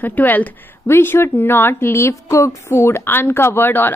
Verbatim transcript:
twelfth, we should not leave cooked food uncovered or